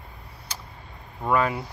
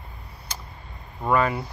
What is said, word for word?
run